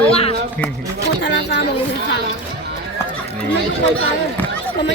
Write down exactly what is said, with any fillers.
ว้าโคตรราคาบอกเลยค่ะไม่ควรไปก็ไม่